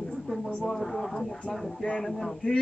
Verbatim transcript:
Tung